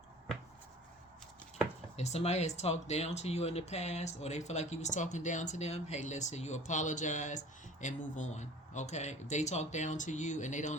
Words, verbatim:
If somebody has talked down to you in the past, or they feel like you was talking down to them, hey, listen, you apologize and move on, okay? If they talk down to you and they don't